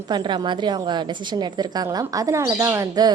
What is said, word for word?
பண்ணுற மாதிரி அவங்க டெசிஷன் எடுத்திருக்காங்களாம். அதனால தான் வந்து